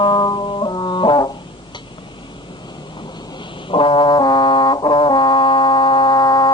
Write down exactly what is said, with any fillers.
Oh.